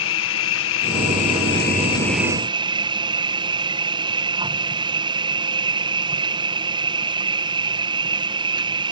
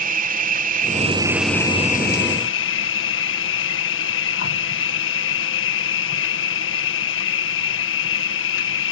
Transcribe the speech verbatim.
(no speech)